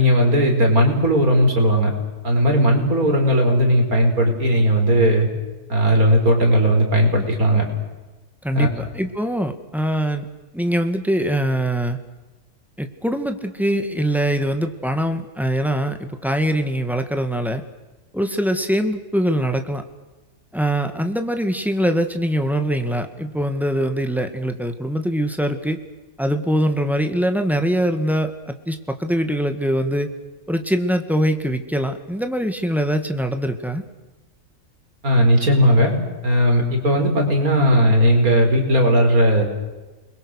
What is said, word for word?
நீங்க வந்து இந்த மண்புழு உரம்னு சொல்லுவாங்க. அந்த மாரி மண்புழு உரங்கள வந்து நீங்க பயன்படுத்தி நீங்க வந்து அ அதுல வந்து தோட்டங்கள்ல வந்து பயன்படுத்திக்கலாங்க. அ கண்டிப்பா. இப்போ அ நீங்க வந்துட்டு அ எ குடும்பத்துக்கு இல்ல இது வந்து பணம் அ ஏன்னா இப்போ காய்கறி நீங்க வளர்க்கறதுனால, ஒரு சில சேமிப்புகள் நடக்கலாம். அ அந்த மாரி விஷயங்கள ஏதாச்சும் நீங்க உணர்றீங்களா? இப்போ வந்து அது வந்து இல்ல எங்களுக்கு அது குடும்பத்துக்கு யூஸா இருக்கு. அது போதுன்ற மாரி. இல்லன்னா நெறையா இருந்தா அட்லீஸ்ட் பக்கத்து வீட்டுகளுக்கு வந்து ஒரு சின்ன தொகைக்கு விக்கலாம். இந்த மாரி விஷயங்கள் ஏதாச்சும் நடந்திருக்கா? ஆ நிச்சயமாக. அ இப்ப வந்து பார்த்தீங்கன்னா, எங்க வீட்ல வளர்ற